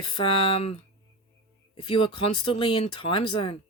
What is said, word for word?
if um if you were constantly in time zone,